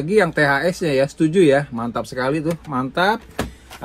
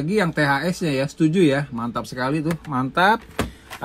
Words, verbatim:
Lagi yang T H S-nya ya, setuju ya, mantap sekali tuh, mantap.